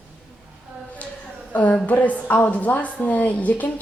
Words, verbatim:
Борис, а от власне, яким